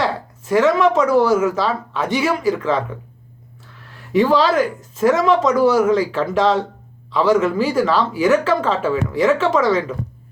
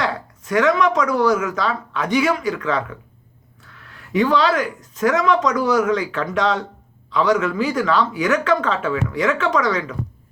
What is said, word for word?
சிரமப்படுபவர்கள் தான் அதிகம் இருக்கிறார்கள். இவ்வாறு சிரமப்படுபவர்களை கண்டால் அவர்கள் மீது நாம் இரக்கம் காட்ட வேண்டும், இரக்கப்பட வேண்டும்.